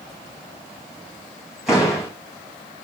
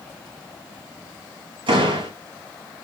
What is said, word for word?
(no speech)